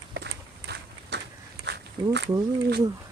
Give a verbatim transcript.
Ooh.